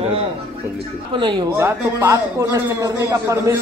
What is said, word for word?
नहीं होगा तो पाप को नष्ट करने का परमेश्वर